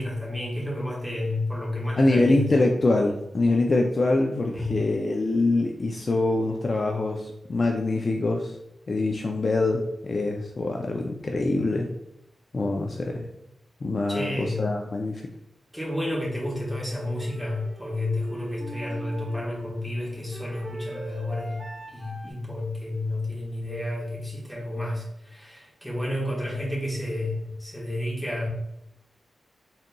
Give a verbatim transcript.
también? ¿Qué es lo que más te, por lo que más A te nivel atraviesa? intelectual, a nivel intelectual, porque él hizo unos trabajos magníficos. The Division Bell es wow, algo increíble. O no sé, una Che, cosa magnífica. qué bueno que te guste toda esa música, porque te juro que estoy harto de toparme con pibes que solo escuchan lo de ahora y, y- y porque no tienen ni idea de que existe algo más. Qué bueno encontrar gente que se, se dedique a